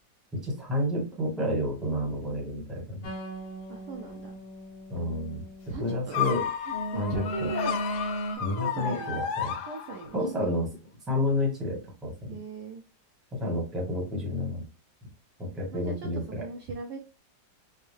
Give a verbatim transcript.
一応さんじゅっぷんくらいで大人は登れるみたいな。あ、そうなんだ。うん。でプラスさんじゅっぷん。にひゃくメートルだったら。高山のさんぶんのいちだよ、高山。へえ。だからろっぴゃくろくじゅうなな。ろっぴゃくろくじゅうくらい。じゃあちょっとそこも調べ